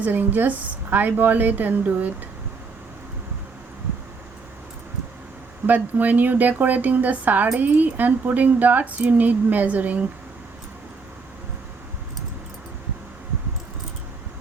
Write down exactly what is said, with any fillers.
Just eyeball it and do it. But when you decorating the sari and putting dots, you need measuring.